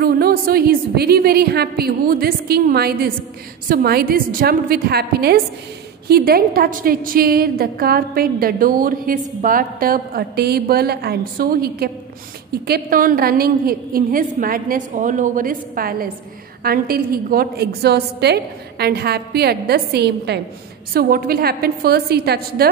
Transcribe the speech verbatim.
No, so he's very very happy. Who? This King Midas. So Midas jumped with happiness. He then touched a chair, the carpet, the door, his bathtub, a table, and so he kept he kept on running in his madness all over his palace until he got exhausted and happy at the same time. So what will happen? First he touched the